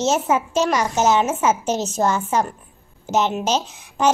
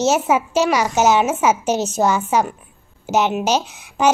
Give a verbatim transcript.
സത്യമാക്കലാണ് സത്യവിശ്വാസം. രണ്ട്